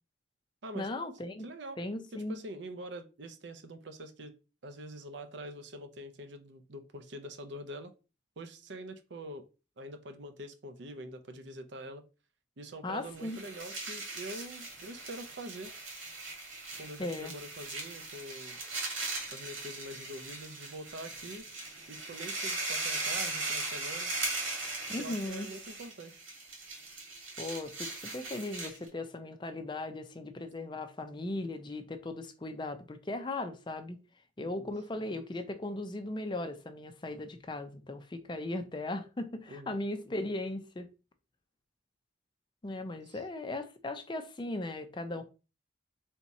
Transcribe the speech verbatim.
Ah, mas Não, que tem, legal. tenho Porque, tipo sim. assim, embora esse tenha sido um processo que, às vezes, lá atrás você não tenha entendido do, do porquê dessa dor dela, hoje você ainda, tipo, ainda pode manter esse convívio, ainda pode visitar ela. Isso é uma Ah, parada sim. muito legal que eu, eu espero fazer quando eu já estiver É. morando sozinho, com, com as minhas coisas mais resolvidas, de voltar aqui e poder sempre passar a tarde, final de semana. Eu acho que é Uhum. muito importante. Pô, fico super feliz de você ter essa mentalidade, assim, de preservar a família, de ter todo esse cuidado, porque é raro, sabe? Eu, como eu falei, eu queria ter conduzido melhor essa minha saída de casa, então fica aí até a, a Uhum, minha uhum. experiência. É, mas é, é acho que é assim, né? Cada um